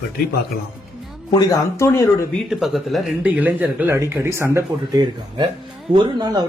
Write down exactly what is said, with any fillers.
பற்றி பார்க்கலாம். புனித அந்தோனியரோட வீட்டு பக்கத்துல ரெண்டு இளைஞர்கள் அடிக்கடி சண்டை போட்டுட்டே இருக்காங்க. ஒரு நாள் அவர்